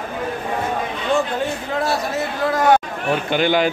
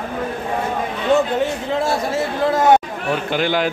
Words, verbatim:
और करेला